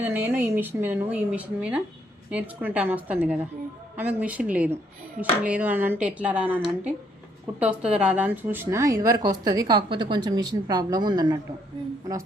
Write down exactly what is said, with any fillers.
నేను ఈ మిషన్ మీద నువ్వు ఈ మిషన్ మీద నేర్చుకుంటే ఆమె వస్తుంది కదా, ఆమెకు మిషన్ లేదు మిషన్ లేదు అని అంటే ఎట్లా రానా అని అంటే కుట్ట వస్తుందో రాదా అని చూసినా, ఇదివరకు వస్తుంది కాకపోతే కొంచెం మిషన్ ప్రాబ్లం ఉందన్నట్టు.